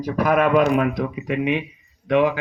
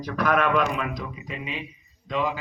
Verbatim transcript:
फार आभार मानतो की त्यांनी दवाखान्यात